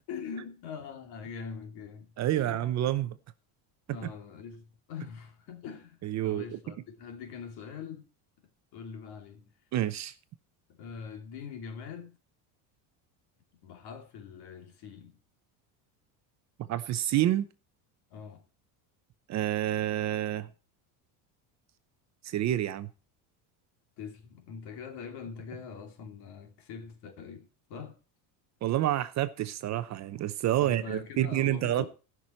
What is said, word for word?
اه جامد جامد. ايوه يا عم لمبه. اه عرفت. طب ايوه. ايش، هدي- هديك انا سؤال، قول لي بقى عليه. ماشي. آه، اديني جماد بحرف ال- السين. بحرف السين. اه. آه... سرير يا عم. تسلم، انت كده تقريبا، انت كده اصلا كسبت تقريبا، صح؟ والله ما حسبتش صراحة يعني، بس هو فانت يعني في كده اتنين انت مبسوط. غلط.